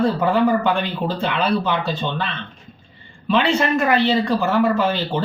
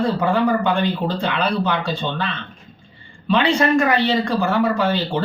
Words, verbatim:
பிரதமர் பதவி கொடுத்து அழகு பார்க்க சொன்னால் மணிசங்கர் ஐயருக்கு பிரதமர் பதவியை கொடு